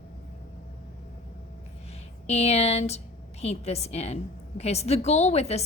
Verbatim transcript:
and paint this in. Okay, so the goal with this